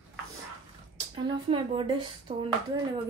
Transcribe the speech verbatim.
One of my borders torn itu and